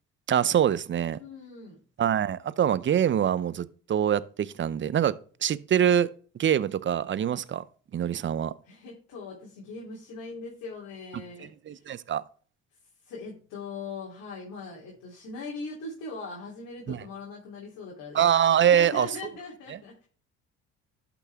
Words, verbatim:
あ、そうですね。うん。はい。あとはまあゲームはもうずっとやってきたんで、なんか知ってるゲームとかありますか、みのりさんは。えっと、私ゲームしないんですよあ、全ね。然しないですか？すえっと、はい、まあ、えっと、しない理由としては、始めるとはい。止まらなくなりそうだからですね。ああ、えー、あ、そうなんですね。